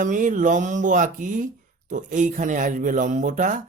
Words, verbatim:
আমি লম্ব আঁকি তো এইখানে আসবে লম্বটা